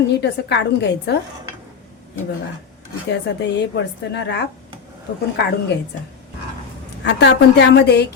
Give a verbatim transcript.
नीट असं काढून घ्यायचं. हे बघा इथे असं ते हे पडतं ना राख, तो पण काढून घ्यायचा. आता आपण त्यामध्ये